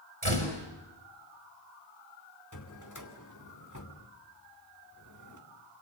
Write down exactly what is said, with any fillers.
(no speech)